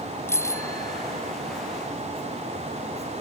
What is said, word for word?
(no speech)